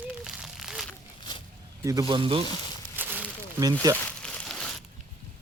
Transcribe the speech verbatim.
ಇದು ಬಂದು ಮೆಂತ್ಯ.